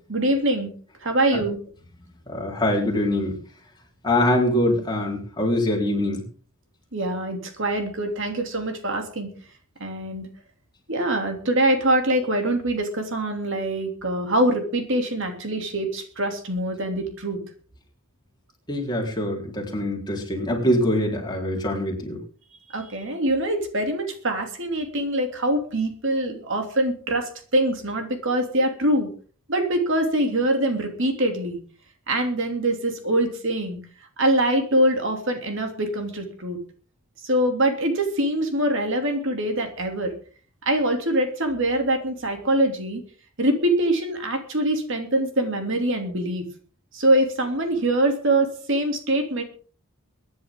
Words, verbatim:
Good evening. How are Hi, you? uh, hi, good evening. Uh, I'm good. And how is your evening? Yeah, it's quite good. Thank you so much for asking. And yeah, today I thought like why don't we discuss on like uh, how repetition actually shapes trust more than the truth. Yeah, sure. That's one interesting. Uh, please go ahead. I will join with you. Okay, you know, it's very much fascinating like how people often trust things not because they are true, but because they hear them repeatedly. And then there's this old saying, a lie told often enough becomes the truth. So, but it just seems more relevant today than ever. I also read somewhere that in psychology, repetition actually strengthens the memory and belief. So, if someone hears the same statement